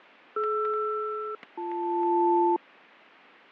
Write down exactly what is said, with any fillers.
(no speech)